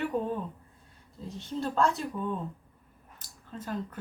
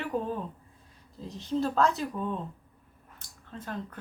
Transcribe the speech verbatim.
풀고 이제 힘도 빠지고 항상 그